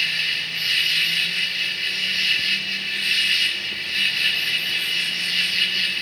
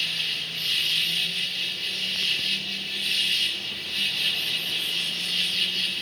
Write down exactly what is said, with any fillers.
(no speech)